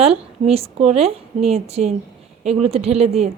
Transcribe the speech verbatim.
চাল মিক্স করে নিয়েছি, এগুলোতে ঢেলে দিয়ে